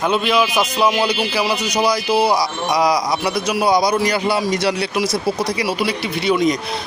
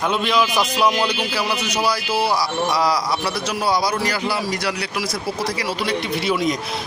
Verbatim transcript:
Hello viewers, আসসালামু আলাইকুম। কেমন আছেন সবাই? তো আপনাদের জন্য আবারও নিয়ে আসলাম মিজান ইলেকট্রনিক্সের পক্ষ থেকে নতুন একটি ভিডিও নিয়ে।